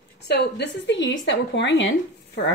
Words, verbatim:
So this is the yeast that we're pouring in.